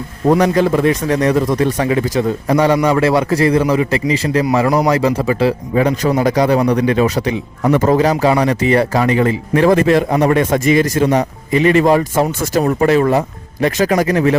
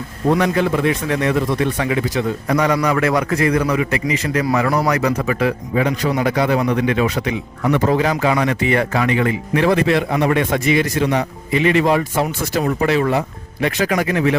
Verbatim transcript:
ഊന്നൻകൽ ബ്രദേഴ്സിന്റെ നേതൃത്വത്തിൽ സംഘടിപ്പിച്ചത്. എന്നാൽ അന്ന് അവിടെ വർക്ക് ചെയ്തിരുന്ന ഒരു ടെക്നീഷ്യന്റെ മരണവുമായി ബന്ധപ്പെട്ട് വേടൻ ഷോ നടക്കാതെ വന്നതിന്റെ രോഷത്തിൽ അന്ന് പ്രോഗ്രാം കാണാനെത്തിയ കാണികളിൽ നിരവധി പേർ അന്ന് അവിടെ സജ്ജീകരിച്ചിരുന്ന എൽ ഇ ഡി വാൾ സൗണ്ട് സിസ്റ്റം ഉൾപ്പെടെയുള്ള ലക്ഷക്കണക്കിന് വില